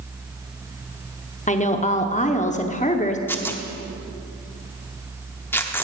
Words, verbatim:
I know all aisles and harbors.